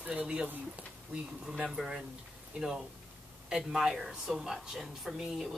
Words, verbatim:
Aaliyah we we remember and, you know, admire so much. And for me, it